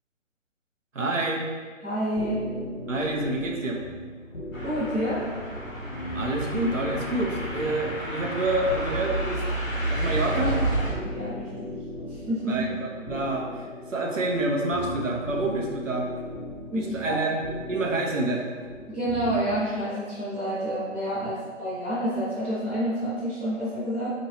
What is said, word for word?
Hi, Hi, hi Lisa, wie geht's dir? gut, dir? Alles gut, alles gut. Äh, ich habe gehört, du bist auf Mallorca. Ja, richtig. Mein Gott, da, so, erzähl mir, was machst du da? Warum bist du da? Bist du eine immer Reisende? Genau, ja, ich reise jetzt schon seit äh, mehr als drei Jahren, also seit zwanzig einundzwanzig schon besser gesagt.